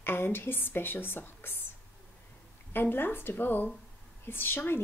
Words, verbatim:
and his special socks. And last of all, his shiny